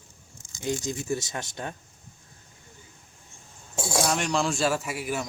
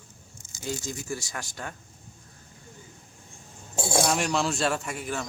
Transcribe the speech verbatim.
এই যে ভিতরে শ্বাসটা, গ্রামের মানুষ যারা থাকে গ্রামে